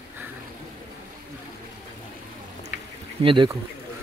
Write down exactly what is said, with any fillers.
ये देखो